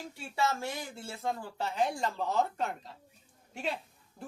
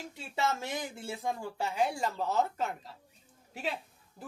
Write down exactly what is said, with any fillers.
Theta में relation होता है लंब और कर्ण का। ठीक है,